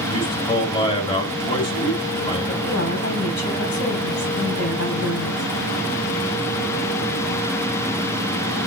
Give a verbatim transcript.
Used to call by about twice a week to find out. Well, they need you at service.